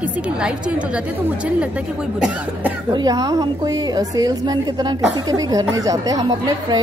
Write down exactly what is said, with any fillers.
किसी की life change हो जाती है तो मुझे नहीं लगता कि कोई बुरी बात है। और यहाँ हम कोई सेल्समैन की तरह किसी के भी घर नहीं जाते, हम अपने फ्रेंड